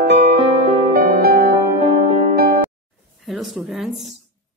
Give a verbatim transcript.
Hello students,